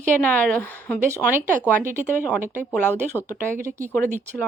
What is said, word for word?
chicken আর বেশ অনেকটাই কোয়ান্টিটিতে বেশ অনেকটাই পোলাও দিয়ে সত্তর টাকা করে কী করে দিচ্ছিলো